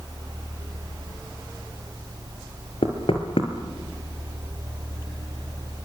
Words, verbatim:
(no speech)